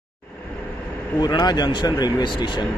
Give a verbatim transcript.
Purna junction railway station.